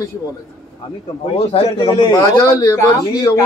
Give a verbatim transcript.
बघा, आम्ही कंपनी माझ्या लेबरशी